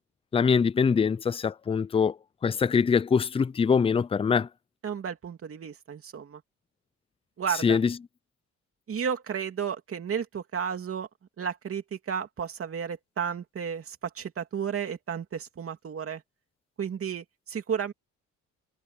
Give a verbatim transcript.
la mia indipendenza, se appunto questa critica è costruttiva o meno per me. È un bel punto di vista insomma. Sì, e Guarda dis io credo che nel tuo caso la critica possa avere tante sfaccettature e tante sfumature, quindi sicuramen